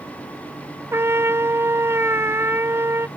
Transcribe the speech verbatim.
(no speech)